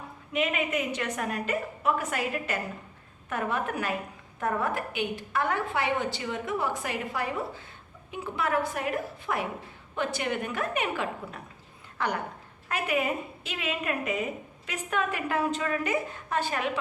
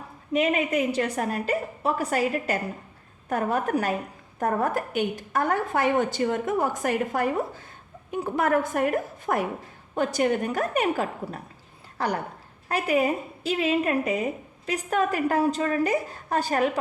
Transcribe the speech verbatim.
నేనైతే ఏం చేశానంటే ఒక సైడ్ టెన్, తర్వాత నైన్, తర్వాత ఎయిట్, అలాగే ఫైవ్ వచ్చే వరకు ఒక సైడ్ ఫైవ్, ఇంక మరొక సైడ్ ఫైవ్ వచ్చే విధంగా నేను కట్టుకున్నాను. అలా అయితే ఇవి ఏంటంటే పిస్తా తింటాము చూడండి, ఆ షెల్